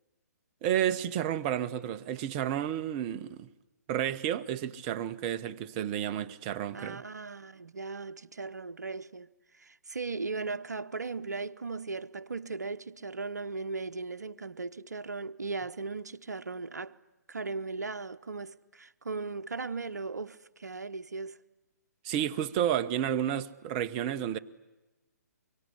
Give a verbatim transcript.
Es chicharrón para nosotros. El chicharrón regio es el chicharrón que es el que usted le llama chicharrón, creo. Ah, ya, chicharrón regio. Sí, y bueno, acá, por ejemplo, hay como cierta cultura del chicharrón. A mí en Medellín les encanta el chicharrón y hacen un chicharrón acaramelado, como es con un caramelo. Uf, queda delicioso. Sí, justo aquí en algunas regiones donde